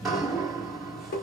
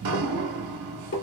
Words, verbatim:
(no speech)